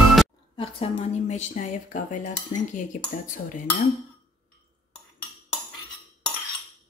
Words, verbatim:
Աղցամանի մեջ նաև կավելացնենք եգիպտացորենը։